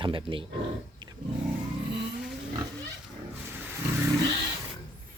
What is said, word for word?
ทำแบบนี้